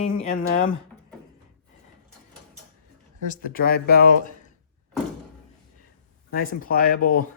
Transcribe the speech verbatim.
in them. There's the drive belt. Nice and pliable.